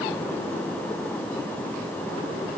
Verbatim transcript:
(no speech)